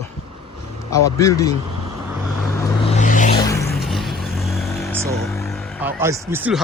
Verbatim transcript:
our building. So uh, I, we still have